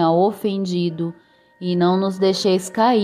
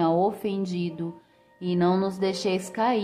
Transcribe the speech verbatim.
ofendido, e não nos deixeis cair